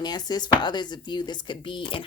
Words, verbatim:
finances. For others of you, this could be in